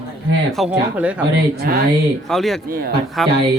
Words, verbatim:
แทบจะไม่ได้ใช้เขาเรียกปัจจัย